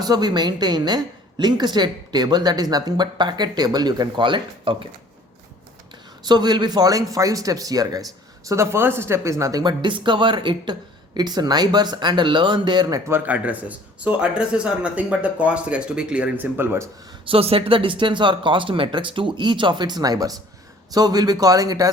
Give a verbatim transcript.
Also we maintain a link state table, that is nothing but packet table you can call it. Okay. So we will be following five steps here, guys. So the first step is nothing but discover it, its neighbors and learn their network addresses. So addresses are nothing but the cost, guys, to be clear in simple words. So set the distance or cost metrics to each of its neighbors. So we'll be calling it as